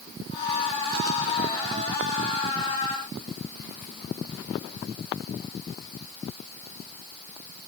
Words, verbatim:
(no speech)